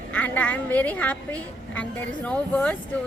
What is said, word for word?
and I am very happy and there is no words to